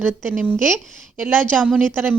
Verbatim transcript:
ಇರುತ್ತೆ ನಿಮಗೆ. ಎಲ್ಲ ಜಾಮೂನ್ ಈ ಥರ